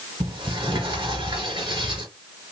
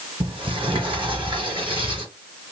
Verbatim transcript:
(no speech)